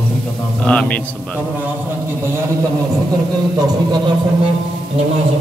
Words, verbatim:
आमीन। कब्र आखिरत की तैयारी करने और फिक्र करें, तौफीक अता फरमाए। नमाज